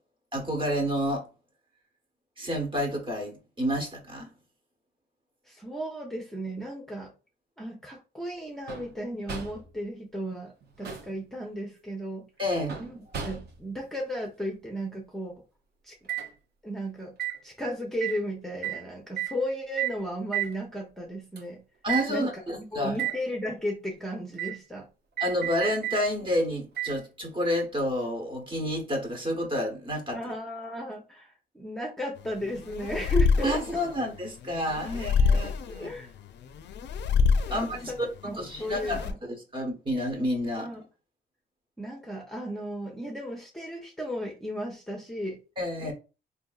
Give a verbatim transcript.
憧れの先輩とかいましたか？そうですね、なんか、あ、かっこいいなみたいに思ってる人は確かいたんですけど、ええ。だからといってなんかこう、ちなんか近づけるみたいな、なんかそういうのはあんまりなかったですね。あ、そうなんなんかですか。こう見てるだけって感じでした。あの、バレンタインデーにちょ、チョコレートをお気に入ったとかそういうことはなかった？ああ、なかったですね。あ、そうなんですか。へえ。あんまりそういうことしなかったですかみんな、みんな。あ、なんかあの、いやでもしてる人もいましたし、ええ。